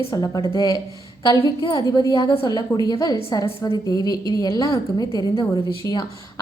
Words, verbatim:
சொல்லப்படுது. கல்விக்கு அதிபதியாக சொல்லக்கூடியவள் சரஸ்வதி தேவி. இது எல்லாருக்குமே தெரிந்த ஒரு விஷயம்.